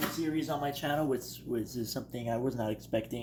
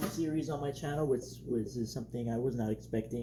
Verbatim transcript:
series on my channel, which, which is something I was not expecting.